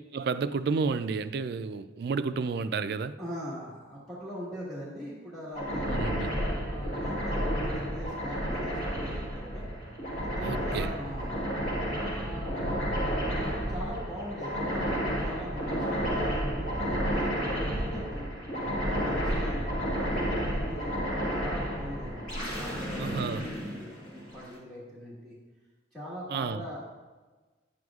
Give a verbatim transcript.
ఆ పెద్ద కుటుంబం అండి. అంటే ఉమ్మడి కుటుంబం అంటారు గదా! ఆ! అప్పట్లో ఉండేవి కదండీ. ఇప్పుడు అలా లేవు. అవునండి. ఆహ్, ఏంటి ఓన్లీ న్యూక్లియర్ ఫ్యామిలీ సిస్టమ్ అయింది గదా! ఓకే. ఆ! ఆహ్, అంటే చాలా బావుండేది. అప్పట్లో చాలా మంచిగా ఉండేదండి. పిల్లలు మంచి ఇది చాలా బావుండేది. ఆహా! ఈ పండుగలైతేనేంటి చాలా ఆ! బాగా